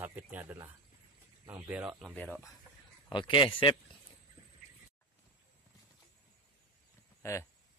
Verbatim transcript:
Lapit niya doon na. Ng biro, ng biro. Okay, sip. Eh.